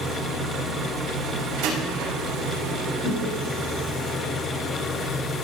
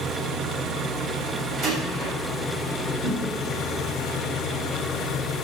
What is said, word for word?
(no speech)